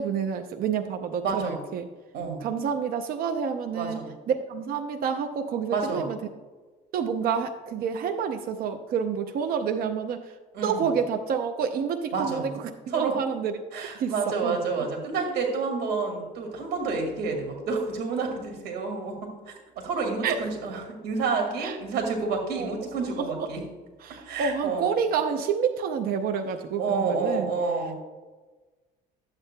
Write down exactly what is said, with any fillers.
보내야 했어. 왜냐면 봐봐, 너처럼 맞아. 이렇게 어, 감사합니다, 수고하세요 하면은 맞아. 네 감사합니다 하고 거기서 끝내면 맞아. 돼. 또 뭔가 하- 그게 할 말이 있어서 그런 뭐 좋은 하루 되세요 하면은 또 거기에 응, 답장하고 이모티콘 보내고 맞아. 그런 사람들이 맞아, 있어. 맞아, 맞아. 끝날 때 또 한 번, 또 한 번 더 얘기해야 돼. 막, 또 좋은 하루 되세요. 뭐. 서로 이모티콘 주- 인사하기, 인사 주고받기, 이모티콘 주고받기. 어, 한 어, 꼬리가 한 십 미터는 돼버려가지고 어, 그러면은 어, 어.